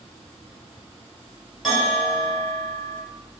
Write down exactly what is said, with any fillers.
(no speech)